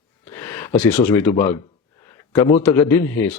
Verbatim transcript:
As Isus mitubag, kamu taga dinhi